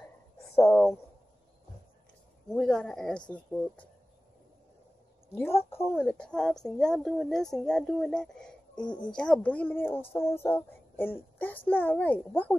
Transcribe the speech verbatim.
So we got our asses whooped. Y'all calling the cops and y'all doing this and y'all doing that and, and y'all blaming it on so and so, and that's not right. Why would